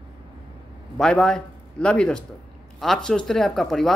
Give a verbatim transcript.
Bye bye, love you दोस्तों। आप सोचते रहे आपका परिवार